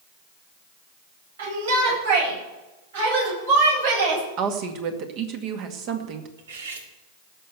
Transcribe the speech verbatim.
I'm not afraid. I was born for this. I'll see to it that each of you has something to...